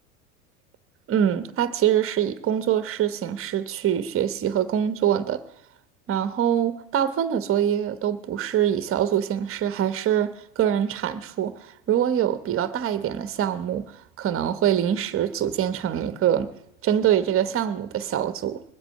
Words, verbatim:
嗯，它其实是以工作室形式去学习和工作的，然后大部分的作业都不是以小组形式，还是个人产出。如果有比较大一点的项目，可能会临时组建成一个针对这个项目的小组。